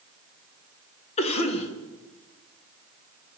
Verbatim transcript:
(no speech)